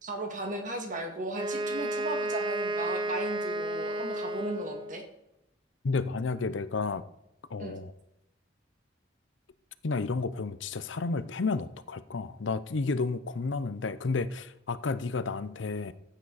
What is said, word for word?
바로 반응하지 말고 한 십 초만 참아보자 하는 마, 마인드로 한번 가보는 건 어때? 근데 만약에 내가 응. 어 특히나 이런 거 배우면 진짜 사람을 패면 어떡할까? 나 이게 너무 겁나는데. 근데 아까 네가 나한테